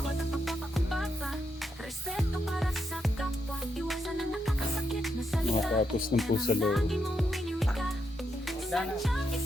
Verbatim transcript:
takot at pagpapakumbaba. Respeto para sa kapwa, iwasan ang nakakasakit na salita. Nakakatos ng po sa loob.